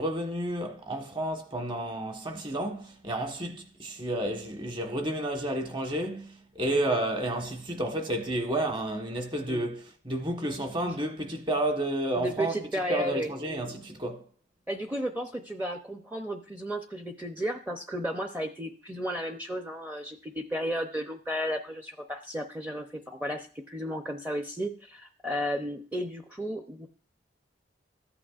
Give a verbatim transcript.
Revenu en France pendant cinq six ans et ensuite je suis, euh, je- j'ai redéménagé à l'étranger et, euh, et ainsi de suite. En fait, ça a été ouais, un- une espèce de, de boucle sans fin de petites périodes euh, en De France, petites petites périodes à périodes, oui. l'étranger et ainsi de suite quoi. Bah, du coup, je pense que tu vas comprendre plus ou moins ce que je vais te dire parce que bah, moi, ça a été plus ou moins la même chose, hein. Euh, J'ai fait des périodes, de longues périodes, après je suis repartie, après j'ai refait. Enfin voilà, c'était plus ou moins comme ça aussi. Euh, et du coup,